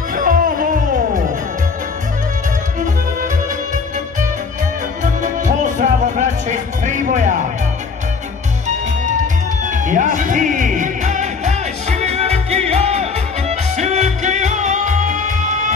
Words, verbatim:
Pozdravom braće iz Priboja. Jaki!